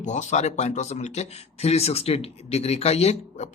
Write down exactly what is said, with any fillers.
बहुत सारे पॉइंटों से मिलके तीन सौ साठ डिग्री का ये